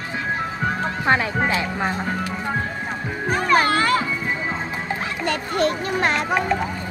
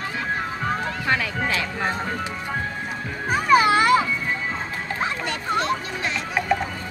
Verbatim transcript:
Hoa này cũng đẹp mà. Đẹp thiệt nhưng mà con